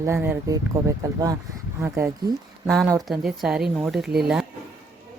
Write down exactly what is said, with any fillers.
ಎಲ್ಲ ನೆರವೇರ್ಕೋಬೇಕಲ್ವಾ. ಹಾಗಾಗಿ ನಾನು ಅವ್ರ ತಂದೆ ಸ್ಯಾರಿ ನೋಡಿರಲಿಲ್ಲ.